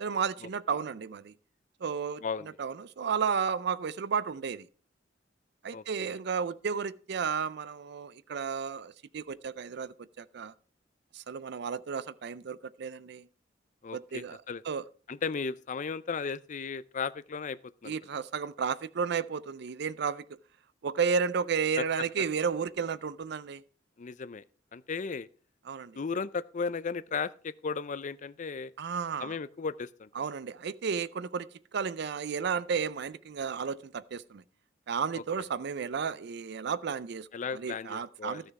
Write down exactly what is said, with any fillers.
సరే మాది చిన్న ఓకే. టౌన్ అండి మాది. సో, చిన్న బాగుంది. టౌను. సో, అలా మాకు వెసులుబాటు ఉండేది. అయితే ఓకే. ఇంగా ఉద్యోగరీత్యా మనం ఇక్కడ సిటీకొచ్చాక, హైదరాబాద్‌కొచ్చాక అస్సలు మన వాళ్ళతో అసలు టైం దొరకట్లేదండి. ఓకే. కొద్దిగా అసలు సో, అంటే మీ సమయం అంతా నాకు తెలిసి ట్రాఫిక్‌లోనే ఈ ట్ర అయిపోతుందనుకుంటా. సగం ట్రాఫిక్‌లోనే అయిపోతుంది. ఇదేం ట్రాఫిక్ ఒక ఏరియా నుండి ఒక ఏరియడానికి వేరే ఊరికెళ్ళినట్టు ఉంటుందండి. నిజమే. అంటే అవునండి. దూరం తక్కువైనా గానీ ట్రాఫిక్ ఎక్కువడం వల్లేంటంటే ఆ! సమయం ఎక్కువ పట్టేస్తుంటుంది. అవునండి. అయితే కొన్ని కొన్ని చిట్కాలు ఇంగా ఎలా అంటే మైండ్‌కి ఇంగ ఆలోచనలు తట్టేస్తున్నాయి. ఫ్యామిలీతో ఓకే. సమయం ఎలా ఎ ఎలా ప్లాన్ ఎలా చేసుకోవాలి? ప్లాన్ ఫ్యా ఫ్యామిలీ జేసుకోవాలి?